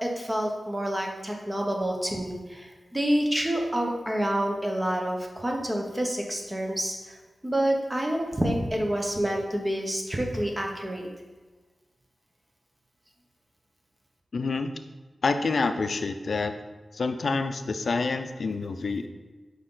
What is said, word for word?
It felt more like technobabble to me. They threw out around a lot of quantum physics terms, but I don't think it was meant to be strictly accurate. Hmm I can appreciate that. Sometimes the science in movie